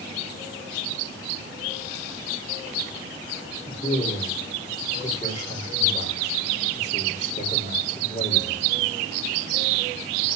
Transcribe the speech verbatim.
Due compiacenti in bacio, si scatenati guarire.